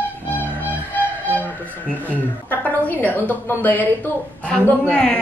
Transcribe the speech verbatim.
lima puluh persen. Mm -mm. Terpenuhi nggak untuk membayar itu? Sanggup nggak?